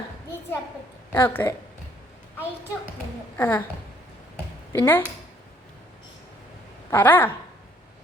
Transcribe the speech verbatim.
okay ആ പിന്നെ പറ